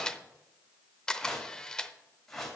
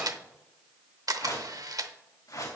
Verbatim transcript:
(no speech)